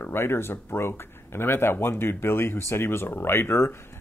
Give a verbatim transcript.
Writers are broke. And I met that one dude, Billy, who said he was a writer.